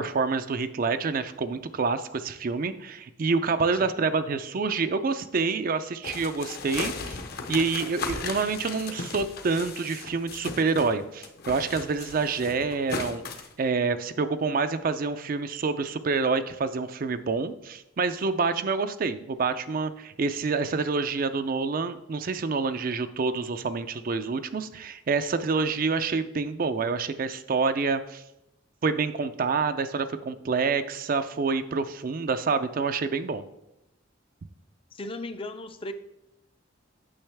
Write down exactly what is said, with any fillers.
performance do Heath Ledger, né? Ficou muito clássico esse filme. E o Cavaleiro das Trevas Ressurge, eu gostei, eu assisti, eu gostei. E eu, eu, normalmente eu não sou tanto de filme de super-herói. Eu acho que às vezes exageram, é, se preocupam mais em fazer um filme sobre super-herói que fazer um filme bom. Mas o Batman eu gostei. O Batman, esse, essa trilogia do Nolan, não sei se o Nolan dirigiu todos ou somente os dois últimos. Essa trilogia eu achei bem boa. Eu achei que a história foi bem contada, a história foi complexa, foi profunda, sabe? Então eu achei bem bom. Se não me engano, os três